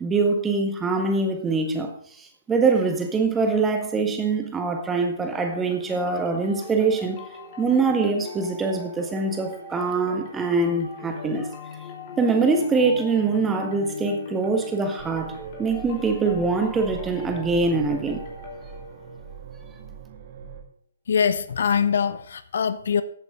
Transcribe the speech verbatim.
beauty, harmony with nature. Whether visiting for relaxation or trying for adventure or inspiration, Munnar leaves visitors with a sense of calm and happiness. The memories created in Munnar will stay close to the heart, making people want to return again and again. Yes, and uh, a pure